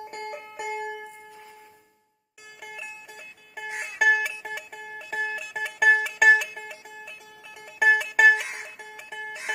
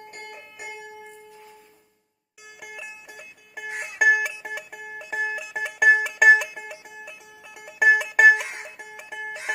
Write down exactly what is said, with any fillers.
(no speech)